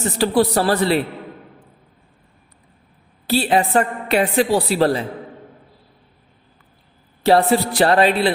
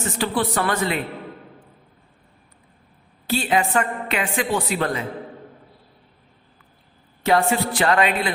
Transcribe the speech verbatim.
System को समझ लें कि ऐसा कैसे पॉसिबल है। क्या सिर्फ चार आईडी